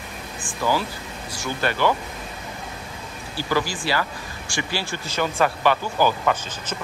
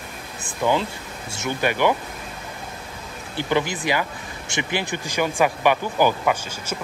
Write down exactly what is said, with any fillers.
stąd, z żółtego, i prowizja przy pięciu tysiącach batów, o patrzcie się, przy